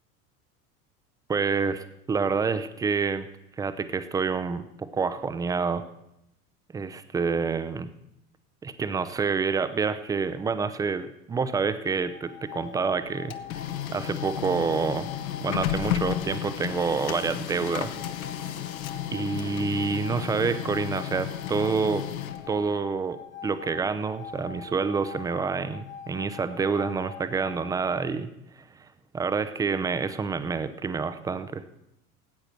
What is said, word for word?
Pues la verdad es que fíjate que estoy un poco bajoneado. Este, es que no sé, viera- vieras que, bueno, hace, vos sabés que te, te contaba que hace poco, bueno, hace mucho tiempo tengo varias deudas. Y no sabes, Corina, o sea, todo, todo lo que gano, o sea, mi sueldo se me va en, en esas deudas, no me está quedando nada y la verdad es que me, eso me, me deprime bastante.